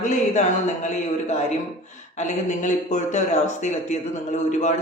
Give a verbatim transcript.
Struggle ചെയ്താണ് നിങ്ങൾ ഈ ഒരു കാര്യം അല്ലെങ്കിൽ നിങ്ങൾ ഇപ്പോഴത്തെ ഒരു അവസ്ഥയിൽ എത്തിയത്. നിങ്ങൾ ഒരുപാട്